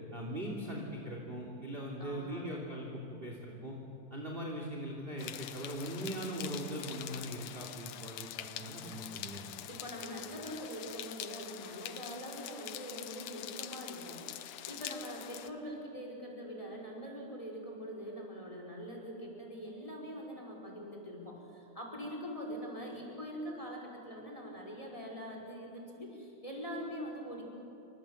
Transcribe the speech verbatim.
அ memes அனுப்பிக்கிறக்கும், இல்ல வந்து video call கூப்பிட்டு பேசுறக்கும், அந்த மாரி விஷயங்களுக்கு தான் இருக்கே தவிர, உண்மையான உறவுகள் இந்த மாரி இருக்கா அப்படின்னு சொல்லி பார்த்தீங்கன்னா ரொம்ப கம்மியா. இப்ப நம்ம நண்பர்கள் இருக்கும்போது அந்த அளவுல வந்து ரொம்பவே நெருக்கமா இருக்கும். இப்ப நம்ம பெற்றோர்கள் கிட்ட இருக்கிறத விட நண்பர்கள் கூட இருக்கும் பொழுது நம்மளோட நல்லது, கெட்டது எல்லாமே வந்து நம்ம பகிர்ந்துட்டு இருப்போம். அப்படி இருக்கும்போது நம்ம இப்போ இருக்க காலகட்டத்தில வந்து நம்ம நெறைய வேலை அது இதுன்னு சொல்லி எல்லாருமே வந்து ஓடி